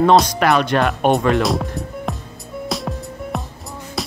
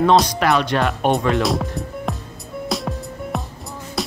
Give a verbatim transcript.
Nostalgia overload.